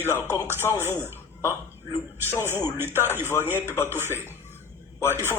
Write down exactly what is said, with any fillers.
Là, comme sans vous, hein, le, sans vous, l'État ivoirien ne peut pas tout faire. Voilà, il faut